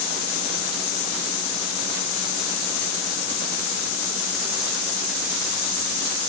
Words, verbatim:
(no speech)